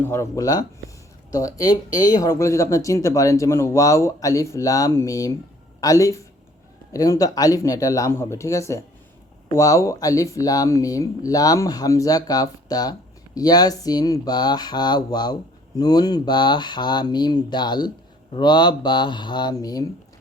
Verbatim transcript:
হরফগুলা। তো এই এই হরফগুলো যদি আপনারা চিনতে পারেন, যেমন ওয়াও, আলিফ, লাম, মিম। আলিফ এটা কিন্তু আলিফ না, এটা লাম হবে, ঠিক আছে। ওয়াও, আলিফ, লাম, মিম। লাম, হামজা, কাফ, তা। ইয়া, সিন, বা, হা, ওয়াও। নুন, বা, হা, মিম, দাল। র, বা, হা, মিম।